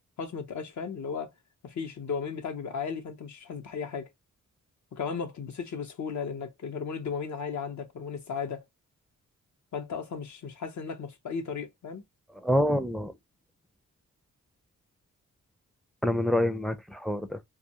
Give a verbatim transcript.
خلاص ما تبقاش فاهم اللي هو مفيش، الدوبامين بتاعك بيبقى عالي، فانت مش حاسس بأي حاجة. وكمان ما بتتبسطش بسهولة لأنك الهرمون الدوبامين عالي عندك، هرمون السعادة. فانت اصلا مش مش حاسس انك مبسوط بأي طريقة، فاهم؟ اه، انا من رأيي معاك في الحوار ده.